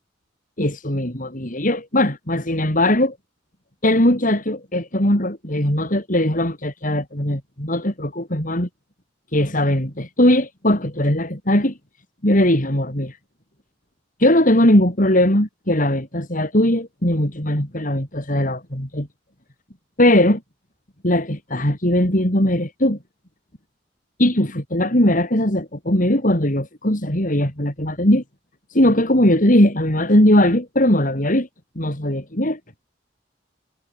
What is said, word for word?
Eso mismo dije yo. Bueno, más sin embargo, el muchacho, este Monroy, le dijo, no te, le dijo a la muchacha de Polonia, no te preocupes, mami, que esa venta es tuya porque tú eres la que está aquí. Yo le dije, amor, mira, yo no tengo ningún problema que la venta sea tuya, ni mucho menos que la venta sea de la otra muchacha. Pero la que estás aquí vendiéndome eres tú. Y tú fuiste la primera que se acercó conmigo y cuando yo fui con Sergio, ella fue la que me atendió. Sino que como yo te dije, a mí me atendió alguien, pero no la había visto, no sabía quién era.